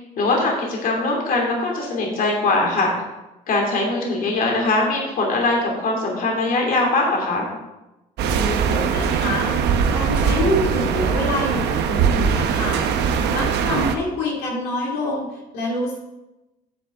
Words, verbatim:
หรือว่าทำกิจกรรมร่วมกันแล้วก็จะสนิทใจกว่าค่ะการใช้มือถือเยอะๆนะคะมีผลอะไรกับความสัมพันธ์ระยะยาวบ้างเหรอคะมีผลนะคะการใช้มือถือเวลาอยู่กับคนอื่นค่ะมักทำให้คุยกันน้อยลงและรู้สึก